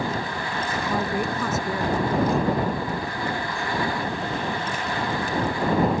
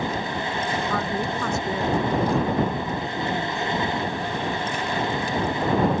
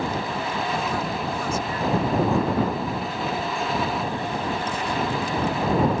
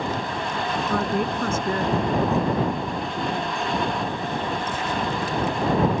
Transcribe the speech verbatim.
Our breakfast club is getting close.